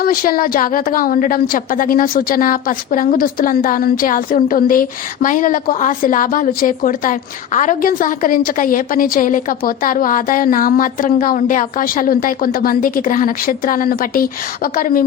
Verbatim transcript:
విషయంలో జాగ్రత్తగా ఉండడం చెప్పదగిన సూచన. పసుపు రంగు దుస్తులను దానం చేయాల్సి ఉంటుంది. మహిళలకు ఆస్తి లాభాలు చేకూరుతాయి. ఆరోగ్యం సహకరించక ఏ పని చేయలేకపోతారు. ఆదాయం నామాత్రంగా ఉండే అవకాశాలు ఉంటాయి. కొంతమందికి గ్రహ నక్షత్రాలను బట్టి ఒకరు